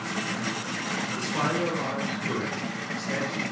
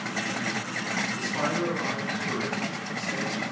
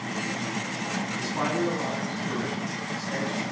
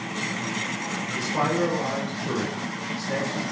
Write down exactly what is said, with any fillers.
Spider-Man said